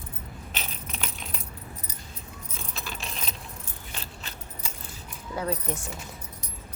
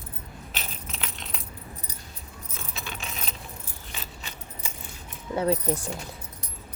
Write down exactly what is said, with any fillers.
ఇలా పెట్టేసేయాలి.